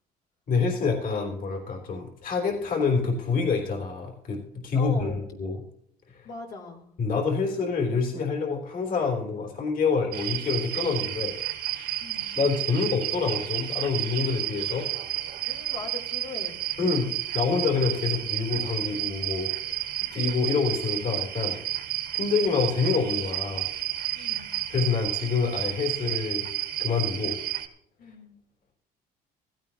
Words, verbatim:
근데 헬스는 약간 뭐랄까 좀 타겟하는 그 부위가 있잖아. 그 어, 기구별로. 맞아. 나도 헬스를 열심히 하려고 항상 뭔가 삼 개월, 뭐 육 개월 이렇게 끊었는데 난 재미가 없더라고 좀 다른 운동들에 비해서. 음, 맞아, 지루해. 나 혼자 그냥 계속 밀고 당기고 뭐 뛰고 이러고 있으니까 약간 힘들기만 하고 재미가 없는 거야. 음, 그래서 난 지금은 아예 헬스를 그만두고 음.